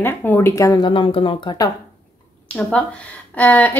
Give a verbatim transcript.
എങ്ങനെ ഓടിക്കാന്നുള്ളത് നമുക്ക് നോക്കാം കേട്ടോ. അപ്പോൾ